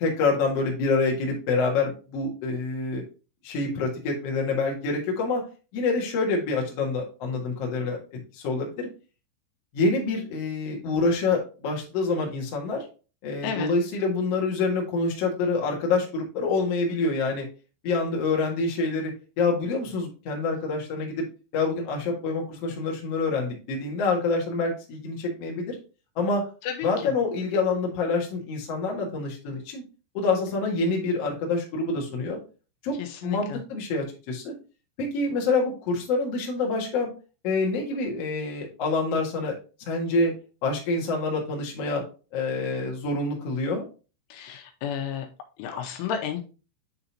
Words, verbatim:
tekrardan böyle bir araya gelip beraber bu, eee, şeyi pratik etmelerine belki gerek yok ama yine de şöyle bir açıdan da anladığım kadarıyla etkisi olabilir. Yeni bir, eee, uğraşa başladığı zaman insanlar, eee, Evet. dolayısıyla bunları üzerine konuşacakları arkadaş grupları olmayabiliyor. Yani bir anda öğrendiği şeyleri, "Ya, biliyor musunuz?" kendi arkadaşlarına gidip, "Ya, bugün ahşap boyama kursunda şunları şunları öğrendik." dediğinde arkadaşların belki ilgini çekmeyebilir ama Tabii zaten ki. o ilgi alanını paylaştığın insanlarla tanıştığın için bu da aslında sana yeni bir arkadaş grubu da sunuyor. Çok Kesinlikle. mantıklı bir şey açıkçası. Peki, mesela bu kursların dışında başka, eee, ne gibi, eee, alanlar sana sence başka insanlarla tanışmaya, eee, zorunlu kılıyor? Eee, ya, aslında en